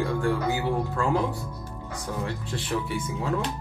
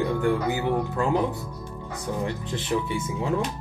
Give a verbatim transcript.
of the Weevil promos. So I'm just showcasing one of them.